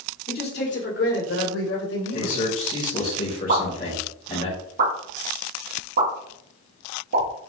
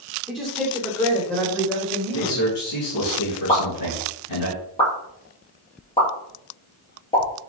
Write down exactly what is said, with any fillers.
We just take it for granted that I believe everything you do. They search ceaselessly for something, and that